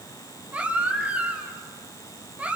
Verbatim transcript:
(no speech)